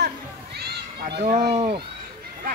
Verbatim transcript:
Aduh.